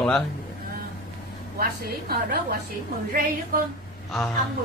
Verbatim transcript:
Lên. À, họa sĩ ngồi đó, họa sĩ mười giây đó con. À. Ông